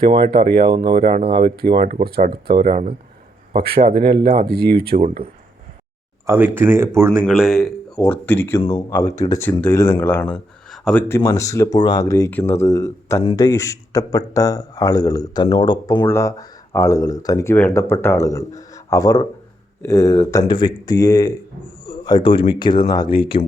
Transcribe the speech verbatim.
കൃത്യമായിട്ട് അറിയാവുന്നവരാണ്, ആ വ്യക്തിയുമായിട്ട് കുറച്ച് അടുത്തവരാണ്. പക്ഷേ അതിനെല്ലാം അതിജീവിച്ചുകൊണ്ട് ആ വ്യക്തി എപ്പോഴും നിങ്ങളെ ഓർത്തിരിക്കുന്നു, ആ വ്യക്തിയുടെ ചിന്തയിൽ നിങ്ങളാണ്. ആ വ്യക്തി മനസ്സിലെപ്പോഴും ആഗ്രഹിക്കുന്നത് തൻ്റെ ഇഷ്ടപ്പെട്ട ആളുകൾ, തന്നോടൊപ്പമുള്ള ആളുകൾ, തനിക്ക് വേണ്ടപ്പെട്ട ആളുകൾ, അവർ തൻ്റെ വ്യക്തിയെ ആയിട്ട് ഒരുമിക്കരുതെന്ന് ആഗ്രഹിക്കുമ്പോൾ